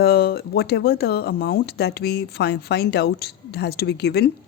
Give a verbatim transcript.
Uh, whatever the amount that we find, find out has to be given.